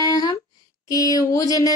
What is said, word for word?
हम कि वो जनरेशन